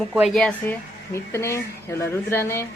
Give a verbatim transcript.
મૂકવા ગયા છે મિતને ઓલા રુદ્રાને